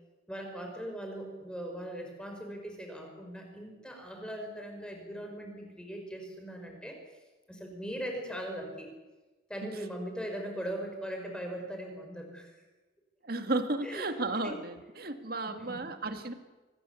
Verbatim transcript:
వాళ్ళ పాత్రలు వాళ్ళు ఆహ్, వాళ్ళ రెస్పాన్సిబిలిటీసే గాకుండా ఇంత ఆహ్లాదకరంగా ఎన్విరాన్మెంట్‌ని క్రియేట్ చేస్తున్నారంటే అసలు మీరైతే చాలా లక్కీ. కానీ మీ మమ్మీతో ఏదైనా గొడవ పెట్టుకోవాలంటే భయపడతారేమో అందరూ. అవునండి. మా అమ్మ అరిసిన